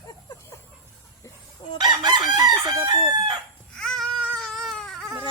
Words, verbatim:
Pumutang masing kita sa gapo.